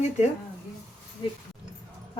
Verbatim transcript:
घेते